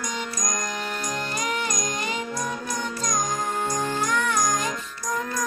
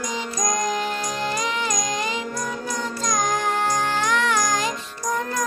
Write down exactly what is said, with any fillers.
(no speech)